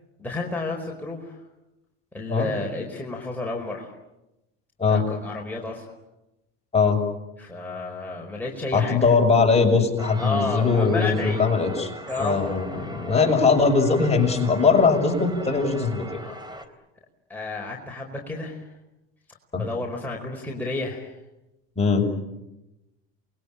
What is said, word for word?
دخلت على نفس الجروب اللي اه لقيت فيه المحفظة لأول مرة، بتاع ك- اه عربيات أصلا. اه فما لقيتش أي قعدت حاجة. تدور بقى على اي بوست حد منزله اه عمال وتشوف وبتاع، ما ادعي لقيتش. يا رب. اه ما هي ما خلاص بقى بالظبط، هي مش مره هتظبط التانيه مش هتظبط يعني. آه، قعدت حبة كده اه بدور مثلا على جروب اسكندرية. امم